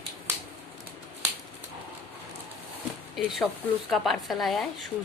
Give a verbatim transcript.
ये शॉपक्लूज का पार्सल आया है शूज